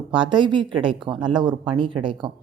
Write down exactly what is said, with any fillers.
பதவி கிடைக்கும், நல்ல ஒரு பணி கிடைக்கும்.